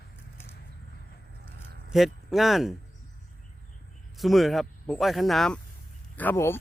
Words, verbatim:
เฮ็ดงานซุมื้อครับปลูกอ้อยคั้นน้ำครับผม